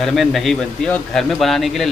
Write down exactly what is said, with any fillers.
घर में नहीं बनती है और घर में बनाने के लिए